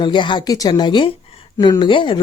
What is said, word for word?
ಹಾಕಿ ಚೆನ್ನಾಗಿ ನುಣ್ಣಗೆ